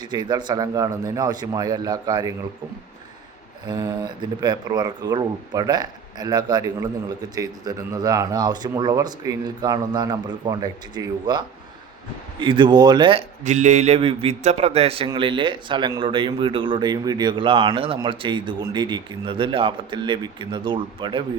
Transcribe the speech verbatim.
ചെയ്താൽ സ്ഥലം കാണുന്നതിന് ആവശ്യമായ എല്ലാ കാര്യങ്ങൾക്കും ഇതിൻ്റെ പേപ്പർ വർക്കുകൾ ഉൾപ്പെടെ എല്ലാ കാര്യങ്ങളും നിങ്ങൾക്ക് ചെയ്തു തരുന്നതാണ്. ആവശ്യമുള്ളവർ സ്ക്രീനിൽ കാണുന്ന നമ്പറിൽ കോൺടാക്റ്റ് ചെയ്യുക. ഇതുപോലെ ജില്ലയിലെ വിവിധ പ്രദേശങ്ങളിലെ സ്ഥലങ്ങളുടെയും വീടുകളുടെയും വീഡിയോകളാണ് നമ്മൾ ചെയ്തുകൊണ്ടിരിക്കുന്നത്. ലാഭത്തിൽ ലഭിക്കുന്നത് ഉൾപ്പെടെ